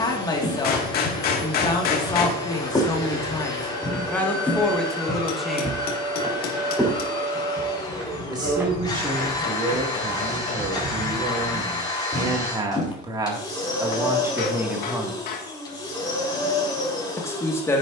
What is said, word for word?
had myself and found a soft thing so many times, but I look forward to a little change. The sea would change to where it comes and learn and have, perhaps, a watch to hang him hung. Six boots better.